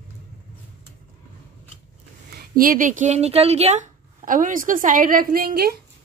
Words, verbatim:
ये देखिए निकल गया। अब हम इसको साइड रख लेंगे।